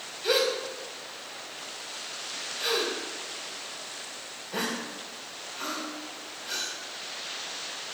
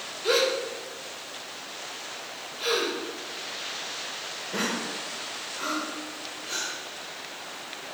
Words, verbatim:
(no speech)